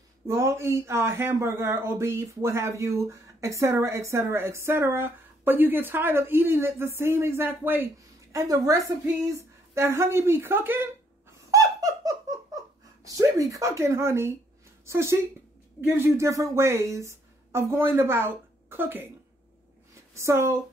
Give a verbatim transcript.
We all eat uh, hamburger or beef, what have you, et cetera, et cetera, et cetera. But you get tired of eating it the same exact way. And the recipes that honey be cooking, she be cooking, honey. So she gives you different ways of going about cooking. So